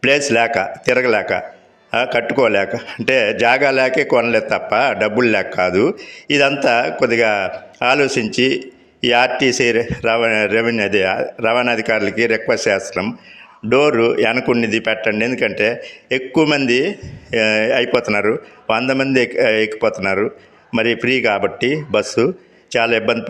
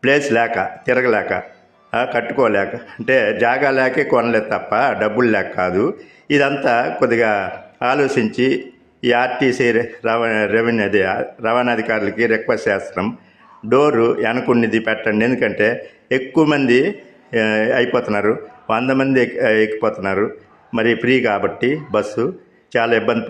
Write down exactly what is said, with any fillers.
Place లేక తిరగలేక కట్టుకోలేక అంటే జాగా లేకే కొనలేదు తప్ప డబ్బులు లేక కాదు. ఇదంతా కొద్దిగా ఆలోచించి ఈ ఆర్టీసీ రవాణా రెవెన్యూ అదే రవాణా అధికారులకి రిక్వెస్ట్ చేస్తున్నాం, డోరు వెనకున్నది పెట్టండి. ఎందుకంటే ఎక్కువ మంది అయిపోతున్నారు, వంద మంది ఎక్కిపోతున్నారు, మరి ఫ్రీ కాబట్టి బస్సు చాలా ఇబ్బంది